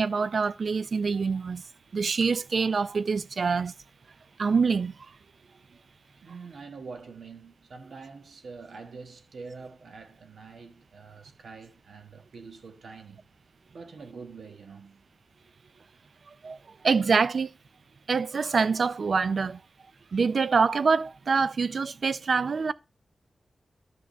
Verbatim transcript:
about our place in the universe. The sheer scale of it is just humbling. Mm, I know what you mean. Sometimes uh, I just stare up at the night uh, sky and uh, feel so tiny, but in a good way, you know. Exactly. It's a sense of wonder. Did they talk about the future space travel?